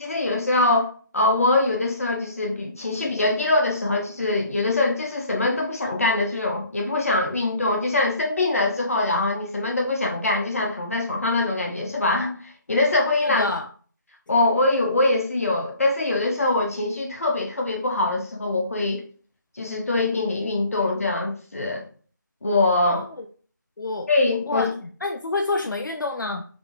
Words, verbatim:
其实有的时候，呃，我有的时候就是比情绪比较低落的时候，就是有的时候就是什么都不想干的这种，也不想运动，就像生病了之后，然后你什么都不想干，就像躺在床上那种感觉，是吧？有的时候会呢，是的。我我有我也是有，但是有的时候我情绪特别特别不好的时候，我会就是多一点点运动这样子。我哦，我对我我，那你会做什么运动呢？